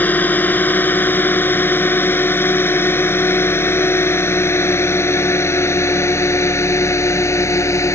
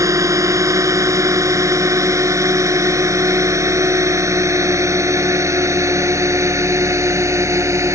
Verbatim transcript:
(no speech)